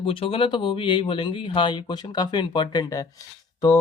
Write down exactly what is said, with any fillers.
पूछोगे ना तो वो भी यही बोलेंगे कि हाँ ये क्वेश्चन काफ़ी इंपॉर्टेंट है। तो